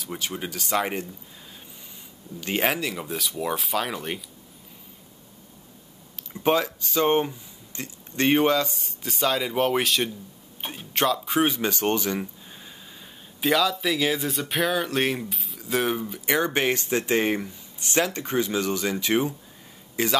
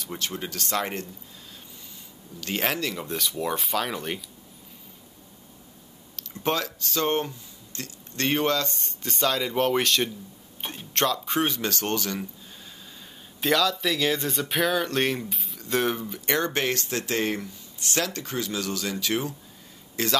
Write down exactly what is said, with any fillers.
which would have decided the ending of this war finally. But so the, the U S decided, well, we should drop cruise missiles, and the odd thing is, is apparently the air base that they sent the cruise missiles into is